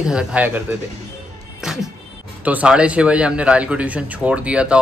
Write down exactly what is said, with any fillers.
खाया करते थे। तो साढ़े छः बजे हमने रायल को ट्यूशन छोड़ दिया था